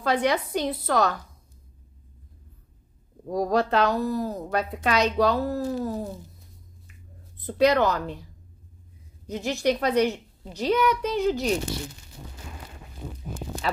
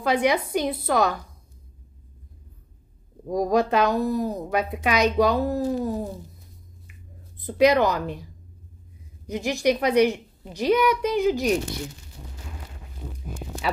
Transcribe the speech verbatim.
Vou fazer assim só. Vou botar um... Vai ficar igual um super-homem. Judite tem que fazer dieta, hein, Judite?